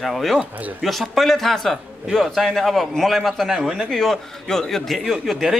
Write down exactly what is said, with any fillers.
हो यो यो सबैले थाहा छ यो चाहिने अब मलाई मात्र नै होइन कि यो यो यो यो धेरै